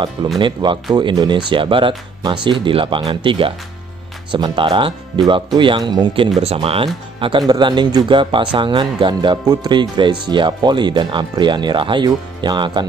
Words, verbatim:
empat puluh menit waktu Indonesia Barat masih di lapangan tiga. Sementara di waktu yang mungkin bersamaan akan bertanding juga pasangan ganda putri Greysia Poli dan Apriani Rahayu yang akan